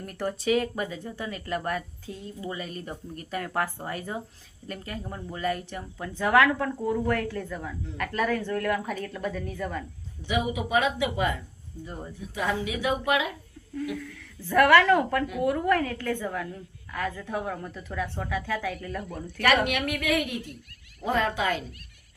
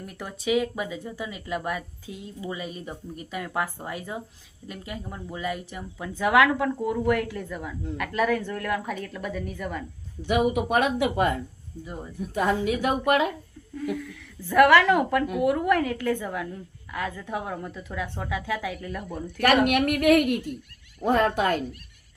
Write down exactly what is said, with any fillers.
मी तो छेक बधा जतो ने એટલા બાદથી બોલાવી લીધો કે તમે પાછો આવી જાઓ એટલે એમ કહે કે મને બોલાવી છે પણ જવાનું પણ કોરું હોય એટલે જવાનું આટલા રહીને જોઈ લેવાનું ખાલી એટલે બધા નહીં જવાનું જવું તો પડે જ ને પણ જો તો આમ નહીં જવું પડે જવાનું પણ કોરું હોય ને એટલે જવાનું આજે થવારમાં તો થોડા સોટા થયા હતા એટલે લહબોનું થયું મેં બેહી દીધી ઓહા તાઈને